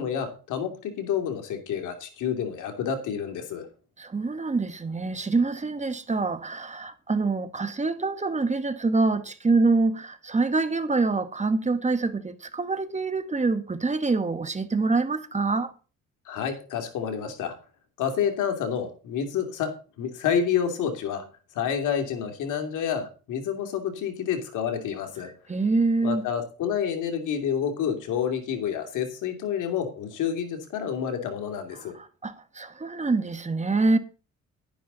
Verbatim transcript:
や多目的道具の設計が地球でも役立っているんです。そうなんですね。知りませんでした。あの、火星探査の技術が地球の災害現場や環境対策で使われているという具体例を教えてもらえますか？はい、かしこまりました。火星探査の水さ再利用装置は災害時の避難所や水不足地域で使われています。へえ。また、少ないエネルギーで動く調理器具や節水トイレも宇宙技術から生まれたものなんです。あ、そうなんですね。